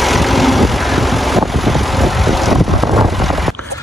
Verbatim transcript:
(no speech)